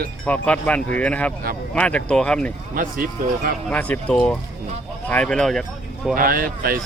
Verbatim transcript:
พอก๊อตบ้านผือนะครับมาจากตัวครับนี่มาสิบตัวครับมาสิบตัวขายไปแล้วจากตัวขายไป